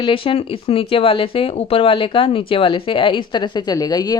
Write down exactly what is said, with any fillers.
Relation इस नीचे वाले से ऊपर वाले का नीचे वाले से इस तरह से चलेगा। ये